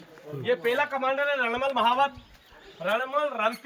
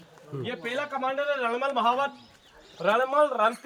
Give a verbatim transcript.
ये पहला कमांडर है रणमल महावत, रणमल रण